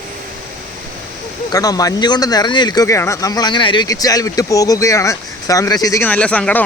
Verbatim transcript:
കണ്ടോ, മഞ്ഞ് കൊണ്ട് നിറഞ്ഞു നിൽക്കുകയാണ്. നമ്മളങ്ങനെ അരുവിക്കച്ചാൽ വിട്ടു പോകുകയാണ്. സാന്ദ്ര ചേച്ചിക്ക് നല്ല സങ്കടം.